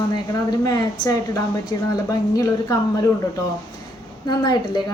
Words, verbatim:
വന്നേക്കണം. അതിന് മാച്ചായിട്ട് ഇടാൻ പറ്റിയ നല്ല ഭംഗിയുള്ളൊരു കമ്മലും ഉണ്ട് കേട്ടോ. നന്നായിട്ടില്ലേ?